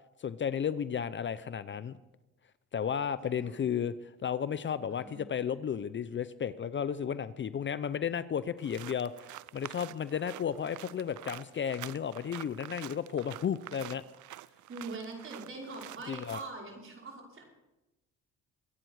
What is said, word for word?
สนใจในเรื่องวิญญาณอะไรขนาดนั้นแต่ว่าประเด็นคือเราก็ไม่ชอบแบบว่าที่จะไปลบหลู่หรือ disrespect แล้วก็รู้สึกว่าหนังผีพวกนี้มันไม่ได้น่ากลัวแค่ผีอย่างเดียวมันจะชอบมันจะน่ากลัวเพราะไอ้พวกเรื่องแบบจัมป์สแกร์นี่นึกออกไปที่อยู่นั่งๆอยู่แล้วก็โผล่มาฮู้อะไรแบบนี้อืมวันนั้นตื่นเต้นออกว่าไอ้พ่อยังชอบ